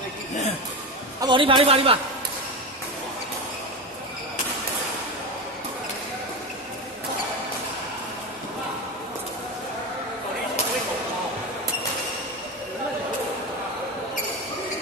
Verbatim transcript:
阿寶，呢把呢把呢把。